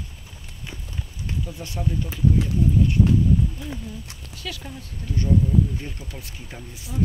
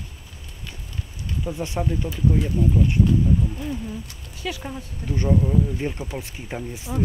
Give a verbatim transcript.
To z zasady to tylko jedną klaczną taką. Mhm. Śnieżka, chodź tutaj. Dużo Wielkopolski tam jest.